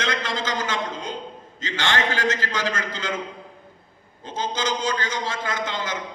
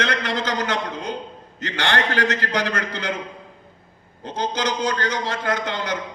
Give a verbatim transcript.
ప్రజలకు నమ్మకం ఉన్నప్పుడు ఈ నాయకులు ఎందుకు ఇబ్బంది పెడుతున్నారు? ఒక్కొక్కరు కోటి ఏదో మాట్లాడుతూ ఉన్నారు.